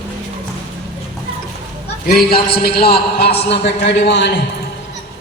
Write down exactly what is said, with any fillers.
Here comes Miklot, pass number thirty-one.